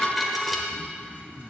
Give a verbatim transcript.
(no speech)